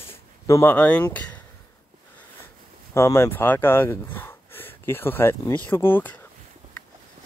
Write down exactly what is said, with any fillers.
Nummer en har man en farga, que escoger México.